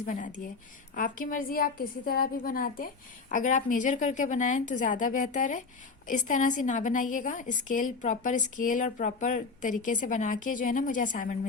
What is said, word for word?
बना दिए। आपकी मर्जी, आप किसी तरह भी बनाते हैं। अगर आप मेजर करके बनाएं तो ज़्यादा बेहतर है। इस तरह से ना बनाइएगा। स्केल प्रॉपर स्केल और प्रॉपर तरीके से बना के जो है ना मुझे असाइनमेंट में